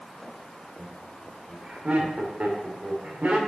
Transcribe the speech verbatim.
(no speech)